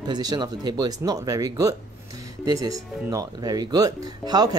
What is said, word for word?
position of the table is not very good. This is not very good. How can